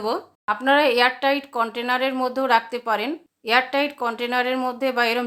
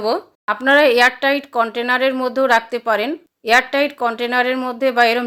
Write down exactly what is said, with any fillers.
আপনারা এয়ারটাইট কন্টেনারের মধ্যেও রাখতে পারেন। এয়ারটাইট কন্টেনারের মধ্যে বা এরকম